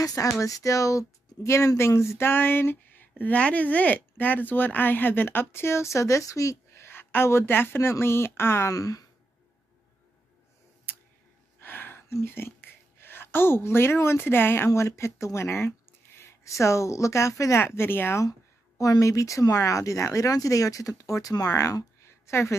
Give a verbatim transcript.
I was still getting things done. That is it. That is what I have been up to. So this week I will definitely um let me think. Oh, later on today I'm going to pick the winner. So look out for that video, or maybe tomorrow I'll do that. Later on today or to or tomorrow. Sorry for